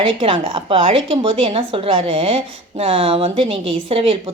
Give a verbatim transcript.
அழைக்கிறாங்க. அப்போ அழைக்கும்போது என்ன சொல்கிறாரு, வந்து நீங்கள் இஸ்ரவேல்